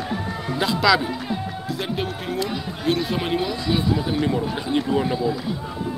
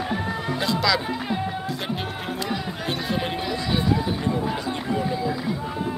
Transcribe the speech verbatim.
ndax paa bi gisante wutuñ woon yorul sama numéro yorul sama numéro ndax ñibbi woon na boobu